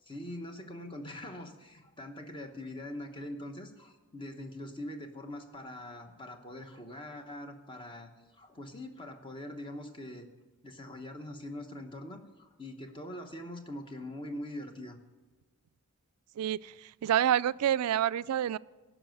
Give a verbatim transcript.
Sí, no sé cómo encontramos tanta creatividad en aquel entonces, desde inclusive de formas para, para poder jugar, para, pues sí, para poder, digamos que desarrollarnos así en nuestro entorno y que todo lo hacíamos como que muy, muy divertido. Sí, y sabes algo que me daba risa de no